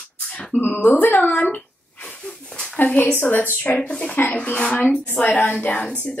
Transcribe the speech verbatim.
Moving on. Okay, so let's try to put the canopy on. Slide on down to